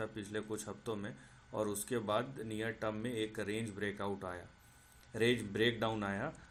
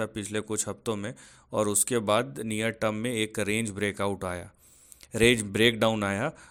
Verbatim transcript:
पिछले कुछ हफ्तों में, और उसके बाद नियर टर्म में एक रेंज ब्रेकआउट आया, रेंज ब्रेकडाउन आया